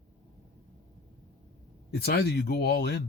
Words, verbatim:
It's either you go all in